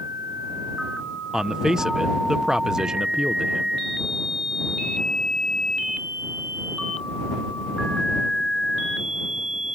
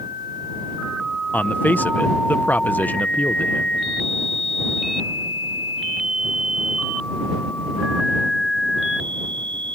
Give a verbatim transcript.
On the face of it, the proposition appealed to him.